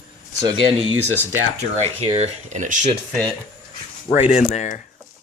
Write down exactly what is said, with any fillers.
So again, you use this adapter right here and it should fit right in there.